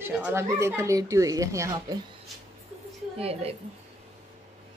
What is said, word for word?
और अभी देखो लेटी हुई है यहाँ पे, ये देखो